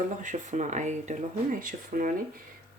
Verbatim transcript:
الله شوفنا عيد له هنا يشوفوني